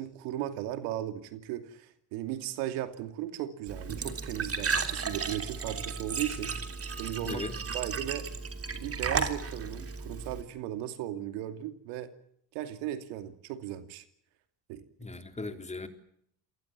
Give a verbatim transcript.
kuruma kadar bağlı bu. Çünkü benim ilk staj yaptığım kurum çok güzeldi. Çok temizdi. Üretim fabrikası olduğu için temiz olmak zorundaydı ve bir beyaz yakalının kurumsal bir firmada nasıl olduğunu gördüm ve gerçekten etkilendim. Çok güzelmiş. Ya ne kadar güzel.